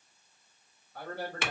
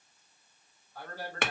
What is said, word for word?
I remember